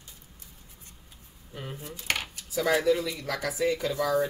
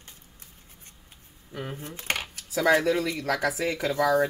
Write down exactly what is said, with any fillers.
Mm-hmm. Somebody literally, like I said, could have already